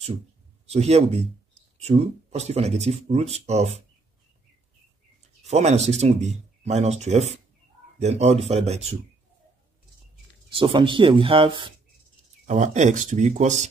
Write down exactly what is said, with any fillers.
two. So here will be two, positive or negative. Root of four minus sixteen will be minus twelve. Then all divided by two. So from here we have our x to be equals